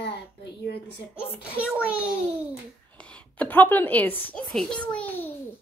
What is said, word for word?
Yeah, but you only said one. It's kiwi. The problem is, it's Peeps, kiwi.